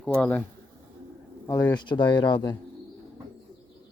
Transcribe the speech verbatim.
ale, ale jeszcze daje radę.